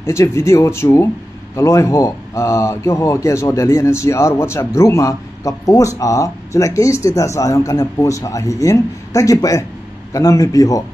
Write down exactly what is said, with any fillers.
It's a video chu kaloi ho uh kyo ho ke so Delhi N C R WhatsApp group ma ka post a chila case status a yang kana post ha hi in ta ki pa kana mi pi ho